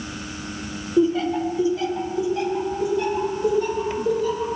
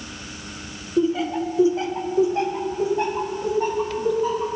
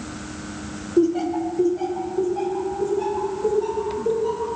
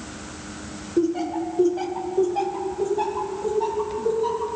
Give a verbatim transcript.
(no speech)